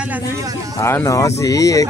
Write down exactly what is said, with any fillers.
Ah, no, sí.